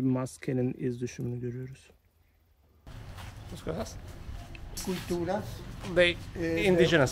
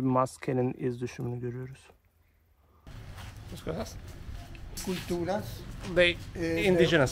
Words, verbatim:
Maskenin iz düşümünü görüyoruz. As coisas? Cultura de indigenous.